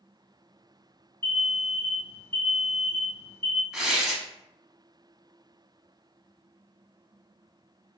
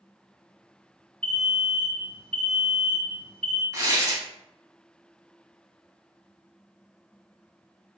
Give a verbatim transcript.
(no speech)